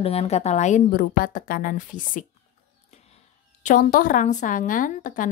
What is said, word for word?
dengan kata lain berupa tekanan fisik. Contoh rangsangan tekanan